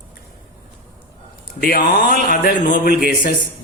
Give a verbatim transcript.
The all other noble gases